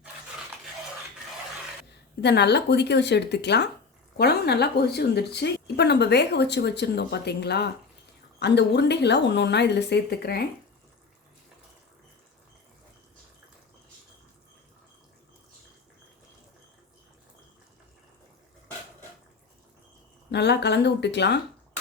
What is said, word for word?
இதை நல்லா கொதிக்க வச்சு எடுத்துக்கலாம். குழம்பு நல்லா கொதிச்சு வந்துடுச்சு. இப்போ நம்ம வேக வச்சு வச்சுருந்தோம் பார்த்தீங்களா, அந்த உருண்டைகளை ஒன்று ஒன்றா இதில் சேர்த்துக்கிறேன். நல்லா கலந்து விட்டுக்கலாம்.